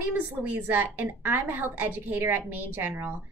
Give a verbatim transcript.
My name is Louisa, and I'm a health educator at Maine General.